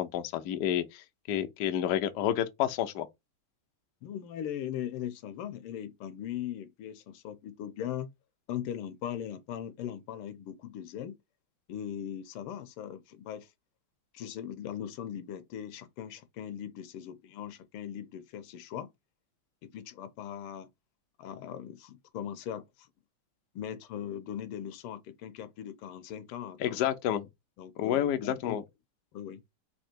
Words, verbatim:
dans sa vie et qu'e qu'elle ne regrette regrette pas son choix. Non, non, elle est, elle est, elle est- ça va, elle est épanouie et puis elle s'en sort plutôt bien. Quand elle en parle, elle en parle, elle en parle avec beaucoup de zèle et ça va, ça, bref. Tu sais, la notion de liberté, chacun, chacun est libre de ses opinions, chacun est libre de faire ses choix. Et puis, tu vas pas à- commencer à mettre, euh, donner des leçons à quelqu'un qui a plus de quarante-cinq ans. Attends. Exactement. Donc, Oui, euh, oui, donc, exactement. oui, oui.